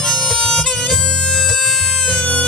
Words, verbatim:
(no speech)